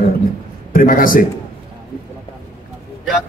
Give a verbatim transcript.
Terima kasih.